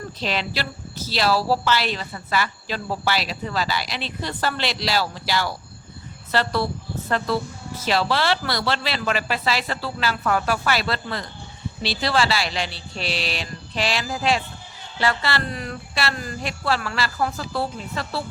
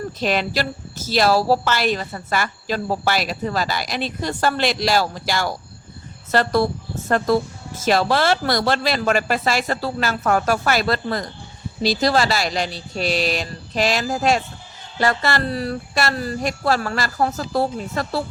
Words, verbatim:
แขนจนเขียวบ่ไปว่าซั่นซะจนบ่ไปก็ถือว่าได้อันนี้คือสำเร็จแล้วมื้อเจ้าสตุกสตุกเขียวเบิดมือเบิดเว้นบ่ได้ไปไสสตุกนางเฝ้าเตาไฟเบิดมือนี่ถือว่าได้แล้วนี่แขนแขนแท้ๆแล้วกันกันเฮ็ดกวนบางนัดของสตุกนี่สตุก